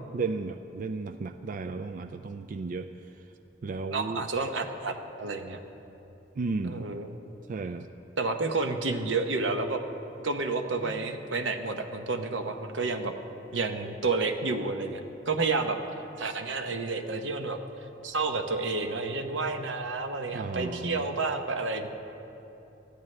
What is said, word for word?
เล่นแบบเล่นหนักๆได้เราต้องอาจจะต้องกินเยอะแล้วเราอาจจะต้องอัดอัดอะไรเงี้ยอืมใช่ครับแต่ว่าเป็นคนกินเยอะอยู่แล้วแล้วแบบก็ไม่รู้ว่าไปไว้ไว้ไหนหมดแต่คนต้นที่บอกว่ามันก็ยังแบบยังตัวเล็กอยู่อะไรเงี้ยก็พยายามแบบหางานอดิเรกอะไรที่มันแบบเข้ากับตัวเองอะไรเช่นว่ายน้ำอะไรเงี้ยไปเที่ยวบ้างไปอะไร